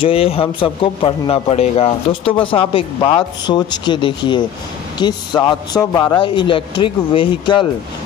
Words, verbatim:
जो ये हम सबको पढ़ना पड़ेगा। दोस्तों बस आप एक बात सोच के देखिए कि सात सौ बारह इलेक्ट्रिक व्हीकल